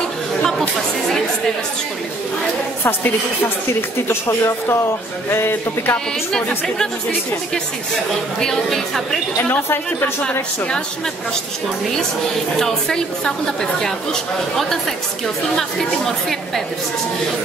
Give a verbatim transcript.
αποφασίζει για τη στέγαση του σχολείου. Θα στηριχτεί, θα στηριχτεί το σχολείο αυτό ε, τοπικά από τους φορείς? Ναι, θα πρέπει να το στηρίξετε κι εσείς. Διότι θα πρέπει Ενώ θα έχετε περισσότερα έξοδα. Να παρουσιάσουμε προς τους γονείς τα ωφέλη που θα έχουν τα παιδιά τους όταν θα εξοικειωθούν με αυτή τη μορφή εκπαίδευσης.